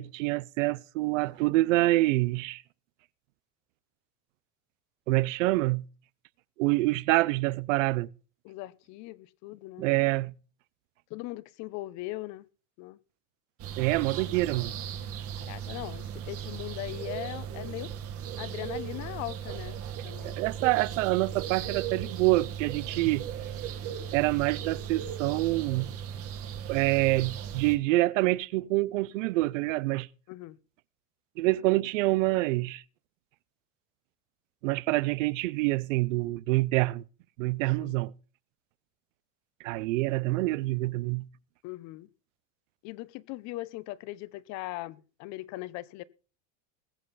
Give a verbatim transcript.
tinha acesso a todas as... Como é que chama? Os, os dados dessa parada. Os arquivos, tudo, né? É. Todo mundo que se envolveu, né? Não. É, mó doideira, mano. Caraca, não. Esse, esse mundo aí é, é meio adrenalina alta, né? Essa, essa a nossa parte era até de boa, porque a gente era mais da sessão é, de, diretamente com o consumidor, tá ligado? Mas uhum. de vez em quando tinha umas umas paradinhas que a gente via, assim, do, do interno, do internozão. Aí era até maneiro de ver também. Uhum. E do que tu viu, assim, tu acredita que a Americanas vai se